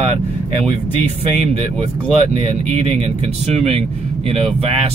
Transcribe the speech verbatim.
and we've defamed it with gluttony and eating and consuming, you know, vast